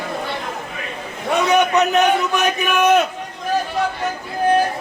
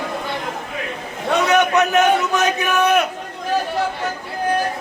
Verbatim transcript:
पन्नास रुपये किलो